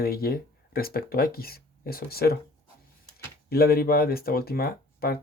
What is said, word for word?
de y respecto a x, eso es cero. Y la derivada de esta última parte